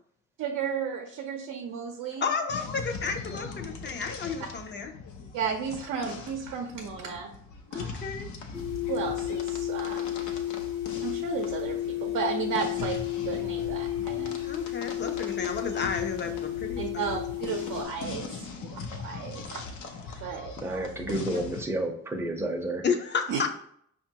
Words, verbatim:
Sugar, Sugar Shane Mosley. Oh, I love Sugar Shane. I used to love Sugar Shane. I didn't know he was from there. Yeah, he's from he's from Pomona. Okay. Who else is? Um, I'm sure there's other people, but I mean that's like the name that kind of. Okay, I love Sugar Shane. I love his eyes. His eyes are pretty. And, oh, beautiful eyes. Beautiful eyes. But I have to Google him to see how pretty his eyes are.